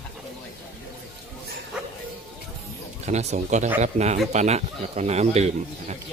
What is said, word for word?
คณะสงฆ์ก็ได้รับน้ำปานะแล้วก็น้ำดื่มนะครับ